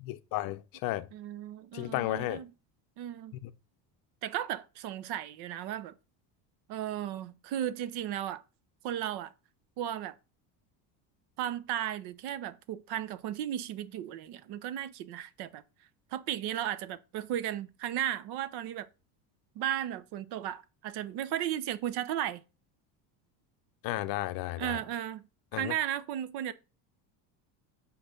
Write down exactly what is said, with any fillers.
หยิบไปใช่อืมเอทิ้งตังค์ไว้ให้ออืมอืมแต่ก็แบบสงสัยอยู่นะว่าแบบเออคือจริงๆแล้วอ่ะคนเราอ่ะกลัวแบบความตายหรือแค่แบบผูกพันกับคนที่มีชีวิตอยู่อะไรเงี้ยมันก็น่าคิดนะแต่แบบท็อปิกนี้เราอาจจะแบบไปคุยกันครั้งหน้าเพราะว่าตอนนี้แบบบ้านแบบฝนตกอ่ะอาจจะไม่ค่อยได้ยินเสียงคุณชัดเท่าไหร่อ่าได้ได้เออได้เออครั้งหอ่างั้นน้านะคุณคุณอย่า